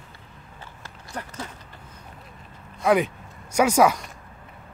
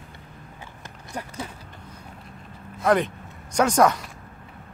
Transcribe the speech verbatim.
Allez, salsa.